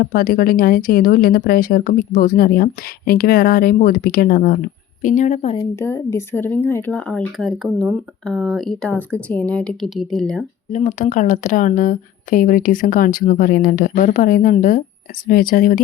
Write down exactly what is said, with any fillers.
ചപ്പാത്തികളും ഞാൻ ചെയ്തോ ഇല്ലെന്ന് പ്രേക്ഷകർക്കും ബിഗ് ബോസിന് അറിയാം. എനിക്ക് വേറെ ആരെയും ബോധിപ്പിക്കേണ്ടെന്ന് പറഞ്ഞു. പിന്നെ ഇവിടെ പറയുന്നത് ഡിസർവിങ് ആയിട്ടുള്ള ആൾക്കാർക്കൊന്നും ഈ ടാസ്ക് ചെയ്യാനായിട്ട് കിട്ടിയിട്ടില്ല. ഇതിൽ മൊത്തം കള്ളത്തരമാണ്, ഫേവറിറ്റിസം കാണിച്ചെന്ന് പറയുന്നുണ്ട്. അവർ പറയുന്നുണ്ട് സ്വേച്ഛാധിപതി